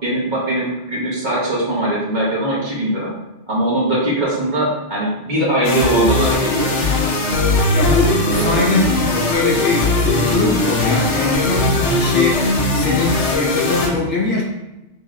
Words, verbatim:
benim benim günlük saat çalışma maliyetim belki ama iki bin lira. Ama onun dakikasında yani bir aylık olarak geliyor. Ya bu saygın böyle bir durum mu? Yani kişi senin yaşadığın problemi